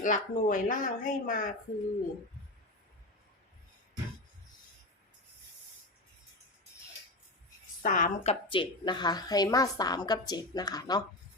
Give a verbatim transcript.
หลักหน่วยล่างให้มาคือสามกับเจ็ดนะคะให้มาสามกับเจ็ดนะคะเนาะ